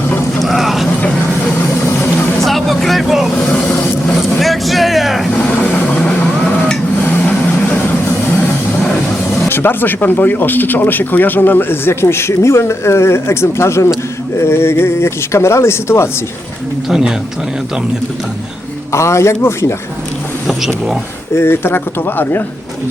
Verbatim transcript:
Za pokrywą! Niech żyje! Czy bardzo się pan boi ostrzy? Czy one się kojarzą nam z jakimś miłym e, egzemplarzem e, jakiejś kameralnej sytuacji? To nie, to nie do mnie pytanie. A jak było w Chinach? Dobrze było. E, terakotowa armia?